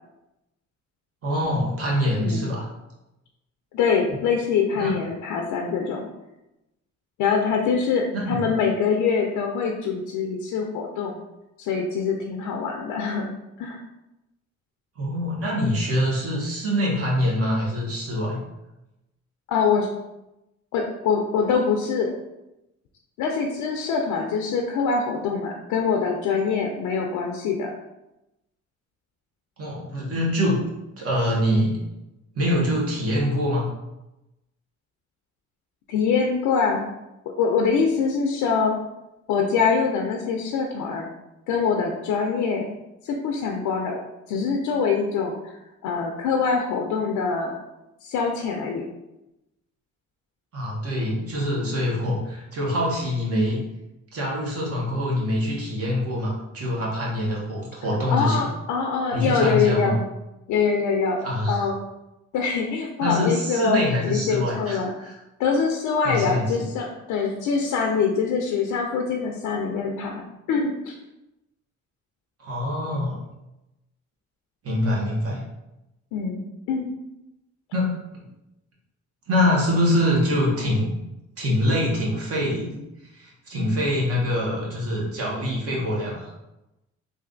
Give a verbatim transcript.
哦，攀岩是嗯，吧？对，类似于攀那岩、爬山这种。然后他就是他们那每个月都会组织一次活动，所以其实挺好玩的。哦，那你学的是室内攀岩吗？还是室外？啊，我我我我都不是那些是社团，就是课外活动嘛，跟我的专业没有关系的。哦，不是，就就呃，你没有就体验过吗？体验过啊。我我我的意思是说，我加入的那些社团跟我的专业是不相关的，只是作为一种呃课外活动的消遣而已。啊，对，就是所以我就好奇，你没加入社团过后，你没去体验过吗？就他攀岩的活活动这些，哦哦哦，没去有有有有参加过吗？有有有有，啊，嗯，对，不那是好意思，我室内还是理解室外？错了，都是室外的，没事没事。就是对，去山里，就是学校附近的山里面爬。哦，明白明白。嗯嗯，那那是不是就挺挺累、挺费、挺费那个就是脚力、肺活量啊？